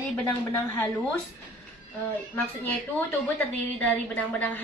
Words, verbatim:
benang-benang halus. Uh, maksudnya itu tubuh terdiri dari benang-benang